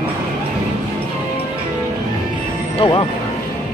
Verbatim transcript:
Oh wow.